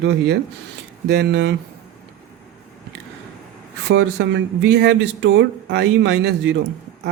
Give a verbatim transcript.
here. Then uh, for some we have stored I minus zero.